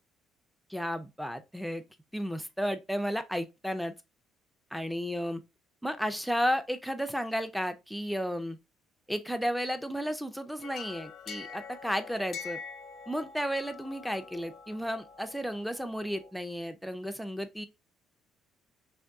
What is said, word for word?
क्या बात है! किती मस्त वाटतंय मला ऐकतानाच. आणि अ, मग अशा एखादं सांगाल का, की अ, एखाद्या वेळेला तुम्हाला सुचतच नाहीये, की आता काय करायचं? मग त्यावेळेला तुम्ही काय केलत? किंवा असे रंग समोर येत नाहीयेत, रंगसंगती